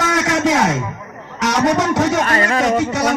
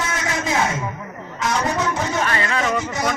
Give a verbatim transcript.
Apapun kerja